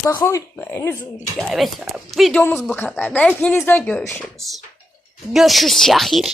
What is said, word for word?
Bak unutmayınız ya. Evet videomuz bu kadar. Hepinizden görüşürüz. Görüşürüz Şahir.